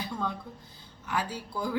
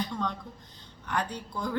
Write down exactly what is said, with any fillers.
మాకు అది కోవిడ్